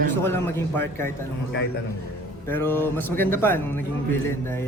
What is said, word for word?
Gusto ko lang maging part kahit anong role. Kahit anong role. Pero mas maganda pa nung naging villain dahil